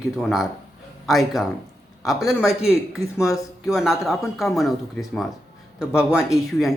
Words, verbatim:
गीत होणार. ऐका. आपल्याला माहिती आहे क्रिसमस किंवा नाताळ आपण का मनवतो क्रिसमस, तर भगवान येशू यांच्या